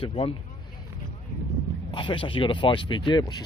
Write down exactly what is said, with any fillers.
one. I think it's actually got a five-speed gear, which is